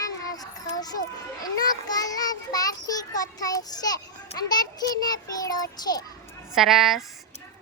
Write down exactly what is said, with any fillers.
એનો કલર બાસી કોથળ છે, અંદરથી ને પીળો છે. સરસ.